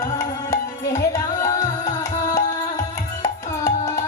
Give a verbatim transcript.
चेहरा